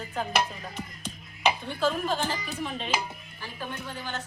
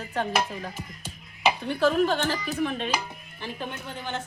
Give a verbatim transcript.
चांगली चव लागते. तुम्ही करून बघा नक्कीच मंडळी आणि कमेंटमध्ये मला